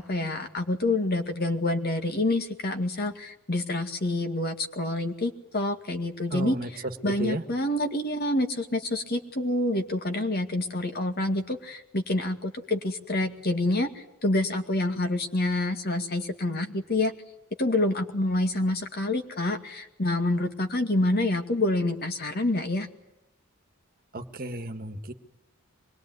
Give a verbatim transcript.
Apa ya, aku tuh dapat gangguan dari ini sih, Kak, misal distraksi buat scrolling TikTok kayak gitu. Jadi Oh, medsos gitu banyak ya? banget iya, medsos-medsos gitu gitu. Kadang liatin story orang gitu bikin aku tuh ke-distract. Jadinya tugas aku yang harusnya selesai setengah gitu ya, itu belum aku mulai sama sekali, Kak. Nah, menurut Kakak gimana ya? Aku boleh minta saran nggak ya? Oke, mungkin